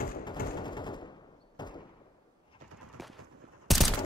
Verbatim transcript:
(no speech)